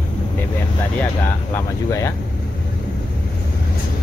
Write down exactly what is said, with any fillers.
B B M tadi agak lama juga ya.